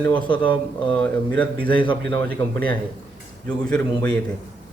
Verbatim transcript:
निवास आता मिरज डिझाईन्स आपली नावाची कंपनी आहे जोगेश्वरी मुंबई येथे.